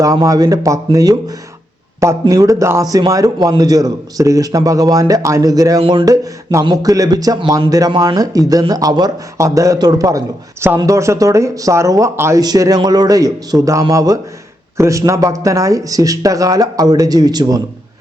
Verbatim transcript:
സുദാമാവിൻ്റെ പത്നിയും പത്നിയുടെ ദാസിമാരും വന്നു ചേർന്നു. ശ്രീകൃഷ്ണ ഭഗവാന്റെ അനുഗ്രഹം കൊണ്ട് നമുക്ക് ലഭിച്ച മന്ദിരമാണ് ഇതെന്ന് അവർ അദ്ദേഹത്തോട് പറഞ്ഞു. സന്തോഷത്തോടെയും സർവ്വ ഐശ്വര്യങ്ങളോടെയും സുദാമാവ് കൃഷ്ണഭക്തനായി ശിഷ്ടകാലം അവിടെ ജീവിച്ചു പോന്നു.